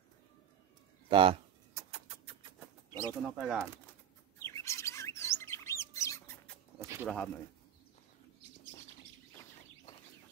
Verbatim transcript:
Tá. Garoto não pegado. Segura rápido aí.